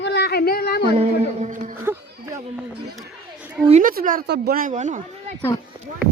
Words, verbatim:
उहिन चुलाएर त बनाइ भएन।